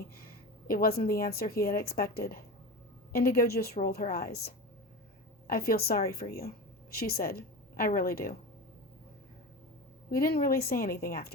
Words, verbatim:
It wasn't the answer he had expected. Indigo just rolled her eyes. "I feel sorry for you," she said. "I really do." We didn't really say anything after